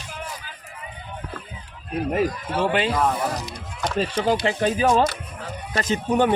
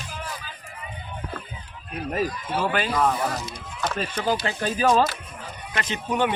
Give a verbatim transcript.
ભાઈ આ પ્રેક્ષકો કઈ કહી દો હવે કે સિદ્ધપુરનો